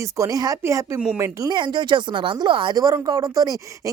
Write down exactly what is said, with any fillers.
తీసుకొని happy happy మూమెంట్ని enjoy చేస్తున్నారు. అందులో ఆదివారం కావడంతో